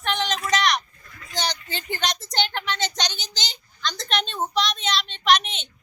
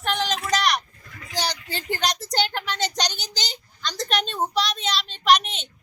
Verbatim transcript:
రాష్ట్రాలలో కూడా రద్దు చేయటం అనేది జరిగింది. అందుకని ఉపాధి హామీ పని